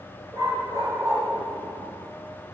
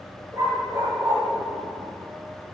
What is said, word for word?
(no speech)